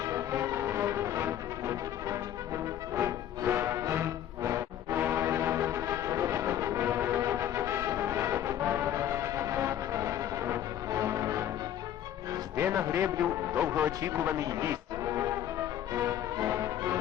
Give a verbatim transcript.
Йде на греблю довгоочікуваний ліс.